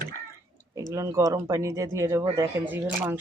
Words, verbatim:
এগুলো গরম পানি দিয়ে ধুয়ে দেবো। দেখেন জিভের মাংস